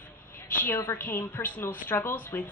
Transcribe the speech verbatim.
She overcame personal struggles with